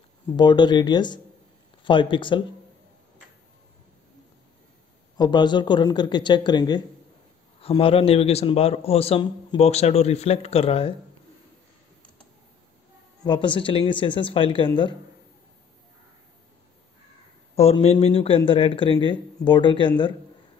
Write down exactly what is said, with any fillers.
border radius five pixel, और browser को run करके चेक करेंगे हमारा navigation bar awesome box shadow reflect कर रहा है। वापस से चलेंगे सी एस एस फाइल के अंदर और मेन मेन्यू के अंदर ऐड करेंगे बॉर्डर के अंदर